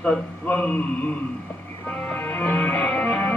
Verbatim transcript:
तत्त्वम्